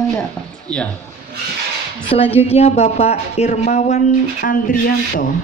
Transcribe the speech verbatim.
Enggak, Pak. Ya. Selanjutnya Bapak Irmawan Andrianto.